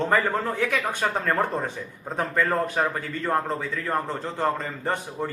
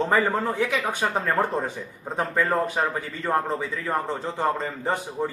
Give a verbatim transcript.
Mobile નંબરનો એક એક અક્ષર તમને મળતો રહેશે. પ્રથમ પહેલો અક્ષર, પછી બીજો આંકડો, પછી ત્રીજો આંકડો, ચોથો આંકડો, એમ દસ ઓડિયો